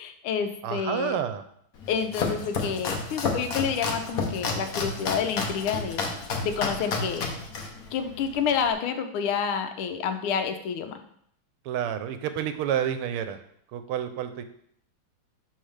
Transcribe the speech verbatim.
Este, Ajá. entonces fue que, sí, o sea, yo que le diría más como que la curiosidad de la intriga de de conocer qué qué qué qué me daba, qué me podía, eh, ampliar este idioma. Claro, ¿y qué película de Disney era? ¿Cu cuál cuál te